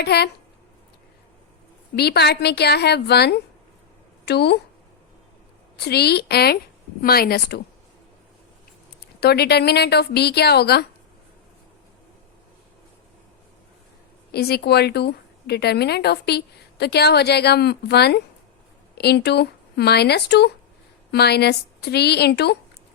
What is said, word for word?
है, B part में क्या है, one two three and minus two. तो डिटर्मिनेंट ऑफ बी क्या होगा, is equal to determinant of P. तो क्या हो जाएगा, one into minus two minus three into